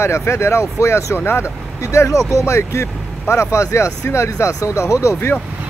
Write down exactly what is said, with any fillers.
A Federal foi acionada e deslocou uma equipe para fazer a sinalização da rodovia